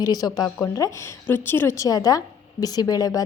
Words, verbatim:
ಕೊತ್ತಂಬರಿ ಸೊಪ್ಪು ಹಾಕ್ಕೊಂಡ್ರೆ ರುಚಿ ರುಚಿಯಾದ ಬಿಸಿಬೇಳೆಬಾತ್